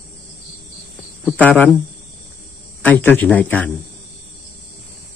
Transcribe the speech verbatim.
putaran idol dinaikkan.